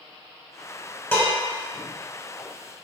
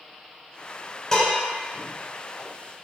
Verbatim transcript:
(no speech)